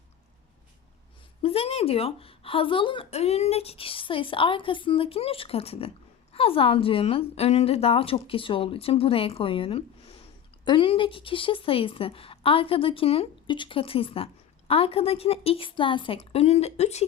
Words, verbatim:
Bize ne diyor? Hazal'ın önündeki kişi sayısı arkasındakinin üç katıdır. Hazalcığımız önünde daha çok kişi olduğu için buraya koyuyorum. Önündeki kişi sayısı arkadakinin üç katıysa, arkadakine x dersek önünde üç